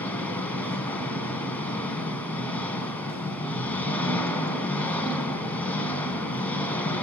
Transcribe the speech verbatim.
(no speech)